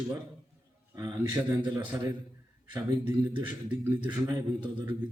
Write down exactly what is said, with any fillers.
নিষেধাজ্ঞা আসারের সাবেক দিক নির্দেশনা এবং তদারকি